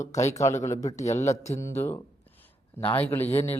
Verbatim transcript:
ಕೈ ಕಾಲುಗಳು ಬಿಟ್ಟು ಎಲ್ಲ ತಿಂದು ನಾಯಿಗಳು ಏನಿಲ್ಲ